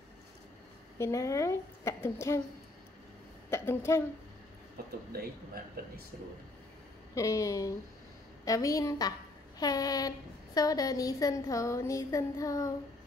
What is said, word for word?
Việt Nam tạ từng chăng tạ từng chăng có tục đấy mà vẫn đi sửa David ta hat so the ni sân thô ni sân thô